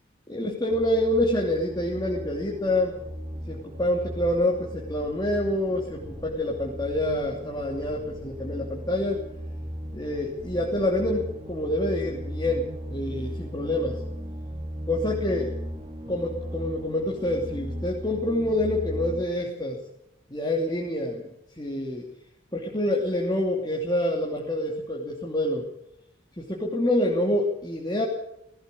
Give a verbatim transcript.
Y les traigo una, una chanelita y una limpiadita. Si ocupa un teclado nuevo, pues teclado nuevo. Si ocupa que la pantalla estaba dañada, pues se le cambia la pantalla. Eh, y ya te la venden como debe de ir, bien, eh, sin problemas. Cosa que, como, como me comenta usted, si usted compra un modelo que no es de estas, ya en línea, si, por ejemplo Lenovo, que es la, la marca de ese, de ese modelo, si usted compra una Lenovo IDEA